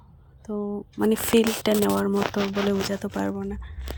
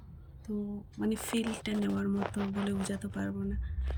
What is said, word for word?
তো মানে ফিলটা নেওয়ার মতো বলে বোঝাতে পারবো না।